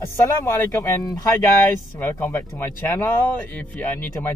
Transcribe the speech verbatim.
Assalamualaikum and hi guys, welcome back to my channel. If you are new to my